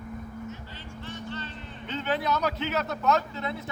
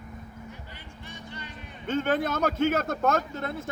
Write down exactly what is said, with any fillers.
Vi vender om og kigger efter bolden. Det er den i